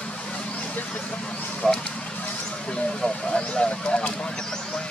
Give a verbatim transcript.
Vâng.